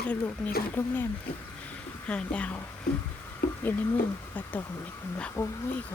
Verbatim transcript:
แล้วลูกนี่โรงแรมหาดาวอยู่ในเมืองปะตองนี่คนว่าโอ้ย